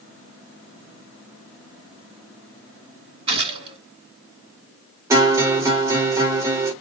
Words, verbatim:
(no speech)